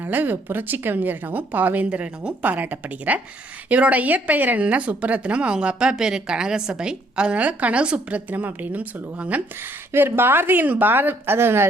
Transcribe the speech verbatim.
அதனால் புரட்சி கவிஞர் எனவும் பாவேந்தர் எனவும் பாராட்டப்படுகிறார். இவரோட இயற்பெயர் என்னென்னா சுப்புரத்தினம். அவங்க அப்பா பேர் கனகசபை, அதனால் கனக சுப்புரத்தினம் அப்படின்னு சொல்லுவாங்க. இவர் பாரதியின் பாரத் அதாவது